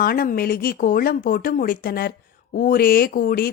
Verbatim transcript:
Annum மெழுகி கோலம் போட்டு முடித்தனர். ஊரே கூடி